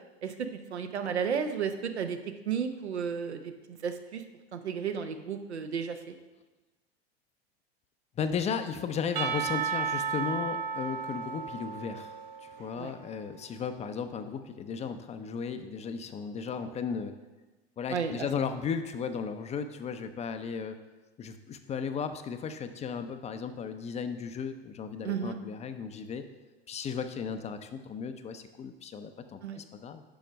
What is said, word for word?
Est-ce que tu te sens hyper mal à l'aise ou est-ce que tu as des techniques ou heu, des petites astuces pour t'intégrer dans les groupes, heu, déjà faits? Ben, déjà, il faut que j'arrive à ressentir justement, heu, que le groupe il est ouvert, tu Ouais. vois? Heu, si je vois par exemple un groupe, il est déjà en train de jouer, il est déjà ils sont déjà en pleine, heu, voilà, ils sont Ouais, à déjà dans fond. leur bulle, tu vois? Dans leur jeu, tu vois? Je vais pas aller, heu, je je peux aller voir parce que des fois je suis attiré un peu par exemple par le design du jeu, j'ai envie d'aller Mmh voir un peu mh. les règles, donc j'y vais. Puis si je vois qu'il y a une interaction, tant mieux, tu vois? C'est cool. Puis s'il y en a pas, tant pis, Ouais. c'est pas grave.